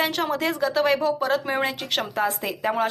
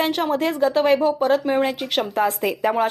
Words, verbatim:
टप्प्यांच्या मध्येच गतवैभव परत मिळवण्याची क्षमता असते. त्यामुळे